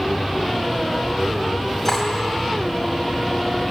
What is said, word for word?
(no speech)